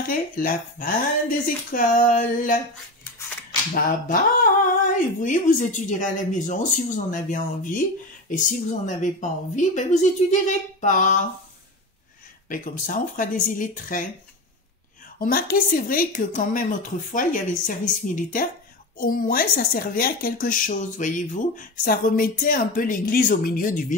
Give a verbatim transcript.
la fin des écoles. Bye bye. Oui, vous étudierez à la maison si vous en avez envie. Et si vous n'en avez pas envie, ben vous étudierez pas. Ben comme ça, on fera des illettrés. Remarquez, c'est vrai que quand même autrefois, il y avait le service militaire. Au moins, ça servait à quelque chose, voyez-vous. Ça remettait un peu l'église au milieu du village.